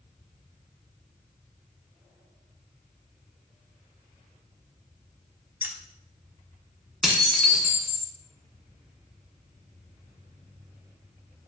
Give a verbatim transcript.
(no speech)